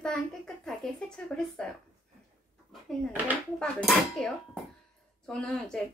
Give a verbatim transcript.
일단 깨끗하게 세척을 했어요. 했는데 호박을 뺄게요. 저는 이제